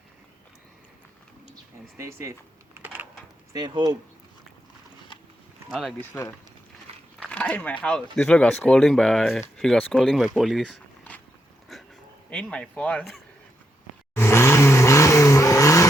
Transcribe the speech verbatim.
And stay safe. Stay at home. Not like this fella. I in my house. This fella got scolding by he got scolding by police. Ain't my fault.